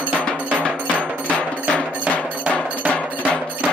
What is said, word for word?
(no speech)